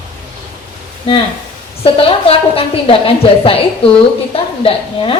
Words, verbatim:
Nah, setelah melakukan tindakan jasa itu, kita hendaknya